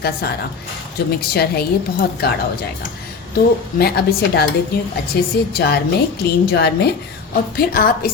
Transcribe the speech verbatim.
का सारा जो मिक्सचर है ये बहुत गाढ़ा हो जाएगा। तो मैं अब इसे डाल देती हूँ एक अच्छे से जार में, क्लीन जार में, और फिर आप इस